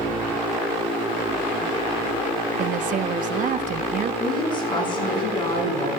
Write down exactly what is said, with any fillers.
Then the sailors laughed and answered.